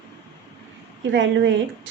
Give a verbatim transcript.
evaluate